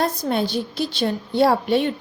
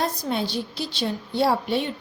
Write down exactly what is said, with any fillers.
magic kitchen या आपल्या YouTube